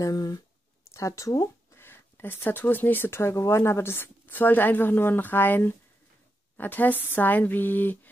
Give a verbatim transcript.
ähm, Tattoo. Das Tattoo ist nicht so toll geworden, aber das sollte einfach nur ein reiner Test sein, wie